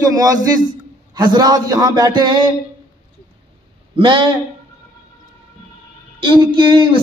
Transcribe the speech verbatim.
जो मुअज़्ज़िज़ हजरात यहाँ बैठे हैं, मैं इनकी